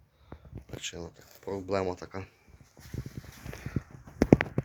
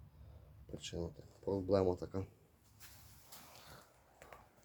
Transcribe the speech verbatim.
Причина, проблема така.